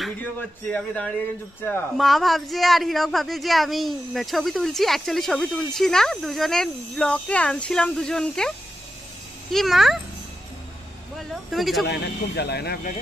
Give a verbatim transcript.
Video করছি আমি দাঁড়িয়ে গেছি চুপচাপ। মা ভাবছে আর হীরক ভাবছে যে আমি ছবি তুলছি, অ্যাকচুয়ালি ছবি তুলছি না, দুজনের ব্লকে আনছিলাম দুজনকে। কি মা বলো, তুমি কিছু খুব জ্বালায় না আপনাকে?